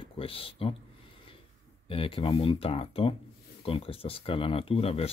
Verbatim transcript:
è questo, eh, che va montato con questa scalanatura verso